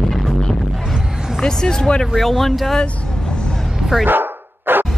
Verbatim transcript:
This is what a real one does for a